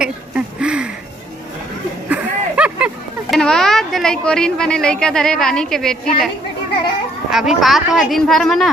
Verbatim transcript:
धन्यवाद लइकोरिन बने लइका धरे रानी के बेटी ला अभी बात है दिन भर में ना।